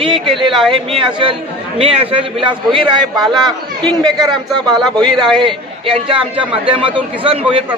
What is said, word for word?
मी केलेला आहे. मी असेल मी असेल विलास भोईर आहे, बाला किंग मेकर आमचा बाला भोईर आहे, यांच्या आमच्या माध्यमातून किसन भोईर